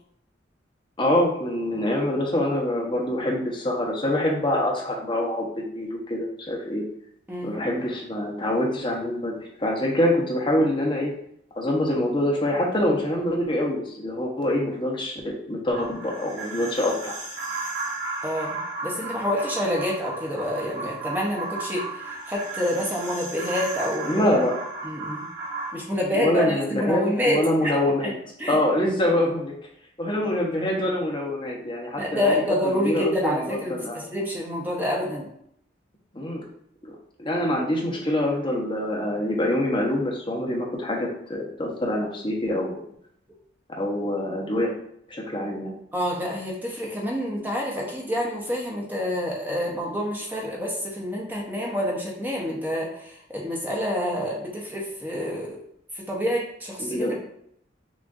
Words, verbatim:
اه، من من ايام المدرسه وانا ب- برضه بحب السهر، بس انا بحب بقى اسهر بقى واقعد بالليل وكده مش عارف ايه. ما مم. بحبش، ما اتعودتش على النوم بدري، فعشان كده كنت بحاول ان انا ايه اظبط الموضوع ده شويه، حتى لو مش هنام بدري قوي، بس اللي هو هو ايه ما افضلش مطبق او ما افضلش اقطع. اه بس انت ما حاولتش علاجات او كده بقى؟ يعني اتمنى ما كنتش خدت مثلا منبهات او لا لا، م- م. مش منبهات بقى، ولا انا قصدي منبهات منومات. ولا منومات. اه لسه بقول لك، ولا منبهات ولا منومات، يعني لا حتى ده بقالي ده فتره ضروري كبيره جدا اصلا على فكرة، ما مبطل قهوه. تستسلمش للموضوع ده ابدا. مم. لا انا ما عنديش مشكله افضل آه، يبقى يومي مقلوب، بس عمري ما اخد حاجه ت- تاثر على نفسيتي او او آه، ادويه بشكل عام يعني. اه لا هي بتفرق كمان، انت عارف اكيد يعني وفاهم انت. آه، الموضوع مش فرق بس في ان انت هتنام ولا مش هتنام، انت المسألة بتفرق في في طبيعة ب- شخصيتك.